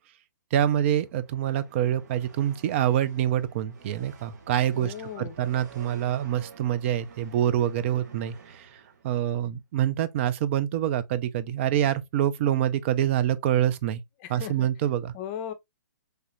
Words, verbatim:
त्यामध्ये अ, तुम्हाला कळलं पाहिजे तुमची आवड-निवड कोणती आहे, नाही का? काय गोष्ट ओह! करताना तुम्हाला मस्त मजा येते, बोर वगैरे होत नाही. अ, म्हणतात ना, असं बनतो बघा कधी-कधी, "अरे यार, फ्लो फ्लोमध्ये कधी झालं कळलंच नाही." असं म्हणतो बघा. हो.